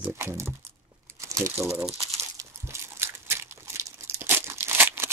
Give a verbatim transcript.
that can take a little